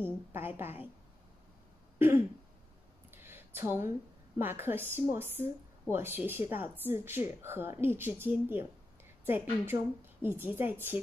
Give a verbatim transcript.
拜拜。从马克西莫斯，我学习到自制和励志坚定，在病中以及在其